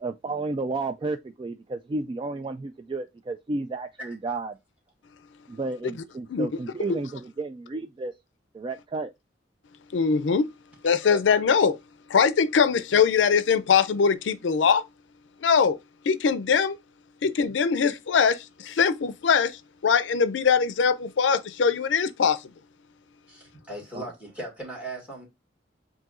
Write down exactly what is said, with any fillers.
of following the law perfectly because he's the only one who could do it because he's actually God. But it's, it's so confusing because, again, you read this direct cut. Mm-hmm. That says that, no, Christ didn't come to show you that it's impossible to keep the law. No, he condemned, he condemned his flesh, sinful flesh, right, and to be that example for us to show you it is possible. Hey, Salaki, Cap, can I add something?